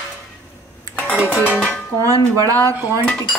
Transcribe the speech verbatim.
देखिए corn vada, corn टिक्की